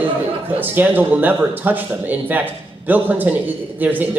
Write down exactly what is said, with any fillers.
Scandal will never touch them. In fact, Bill Clinton, there's,